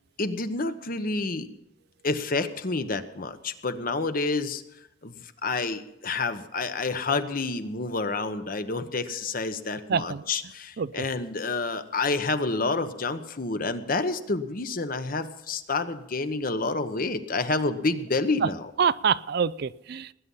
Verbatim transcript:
It did not really affect me that much, but nowadays v- I have I, I hardly move around. I don't exercise that much, Okay. and uh, I have a lot of junk food, and that is the reason I have started gaining a lot of weight. I have a big belly now. Okay.